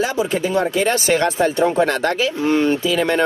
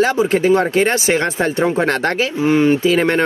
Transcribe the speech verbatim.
Porque tengo arquera, se gasta el tronco en ataque, mmm, tiene menos